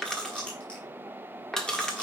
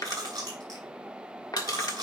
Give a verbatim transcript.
(no speech)